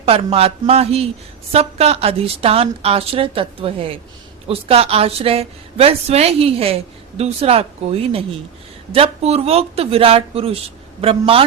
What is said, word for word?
परमात्मा ही सबका अधिष्ठान आश्रय तत्व है। उसका आश्रय वह स्वयं ही है, दूसरा कोई नहीं। जब पूर्वोक्त विराट पुरुष ब्रह्मांड